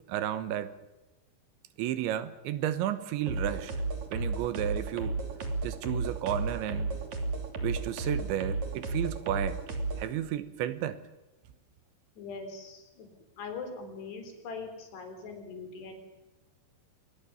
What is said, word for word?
around that area, it does not feel rushed when you go there. If you just choose a corner and wish to sit there, it feels quiet. Have you feel, felt that? Yes, I was amazed by its size and beauty, and